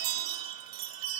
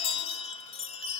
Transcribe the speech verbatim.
(no speech)